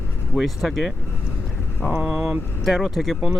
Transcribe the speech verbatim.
West থাকে তেরো থেকে পনেরো